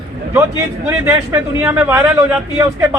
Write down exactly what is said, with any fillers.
जो चीज पूरे देश में दुनिया में वायरल हो जाती है उसके